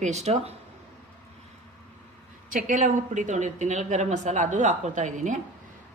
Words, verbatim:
Paste, ಚಕ್ಕೆ ಲವಂಗ ಪುಡಿ ತೊಗೊಂಡಿರ್ತೀನಲ್ಲ ಗರಂ ಮಸಾಲ ಅದು ಹಾಕ್ಕೊಳ್ತಾ ಇದ್ದೀನಿ.